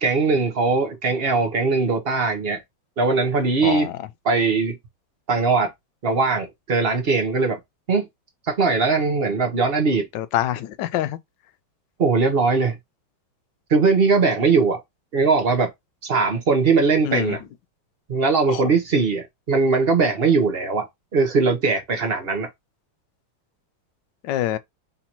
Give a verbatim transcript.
แก๊งหนึ่งเขาแก๊งแอลแก๊งหนึ่งโดต้าอย่างเงี้ยแล้ววันนั้นพอดีอ๋อไปต่างจังหวัดเราว่างเจอร้านเกมก็เลยแบบหึสักหน่อยแล้วกันเหมือนแบบย้อนอดีตโดตา โอ้เรียบร้อยเลย คือเพื่อนพี่ก็แบกไม่อยู่อ่ะนึกออกว่าแบบสามคนที่มันเล่นอืเป็นมอ่ะ แล้วเราเป็นคนที่สี่อ่ะมันมันก็แบกไม่อยู่แล้วอ่ะเออคือเราแจกไปขนาดนั้นอ่ะ เออ